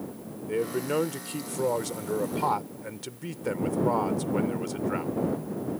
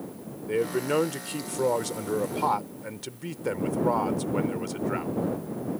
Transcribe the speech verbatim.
They have been known to keep frogs under a pot and to beat them with rods when there was a drought.